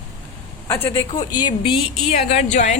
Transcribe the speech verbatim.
अच्छा देखो, ये बी ई अगर ज्वाइन